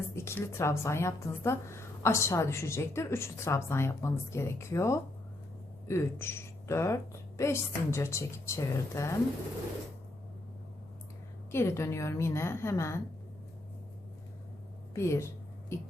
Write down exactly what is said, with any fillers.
ikili trabzan yaptığınızda aşağı düşecektir. Üçlü trabzan yapmanız gerekiyor. üç, dört, beş zincir çekip çevirdim. Geri dönüyorum yine hemen. bir, iki,